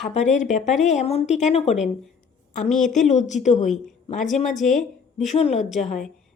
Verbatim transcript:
খাবারের ব্যাপারে এমনটি কেন করেন? আমি এতে লজ্জিত হই, মাঝে মাঝে ভীষণ লজ্জা হয়।